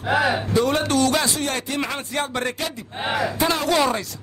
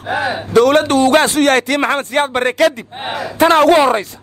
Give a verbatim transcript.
dawladdu ugaas u yahay tii maxamed siyaad barre kadib tana ugu horeysa